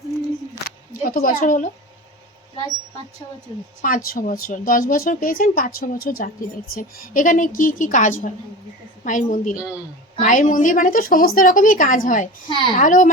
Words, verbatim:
কত বছর হলো? প্রায় পাঁচ ছ বছর। পাঁচ ছ বছর দশ বছর পেয়েছেন, পাঁচ ছ বছর চাকরি দেখছেন। এখানে কি কি কাজ হয় মায়ের মন্দিরে? মায়ের মন্দির মানে তো সমস্ত রকমই কাজ হয়। তাহলেও